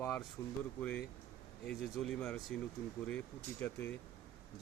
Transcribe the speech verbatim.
আর সুন্দর করে এই যে জলি মারছি নতুন করে, পুঁতিটাতে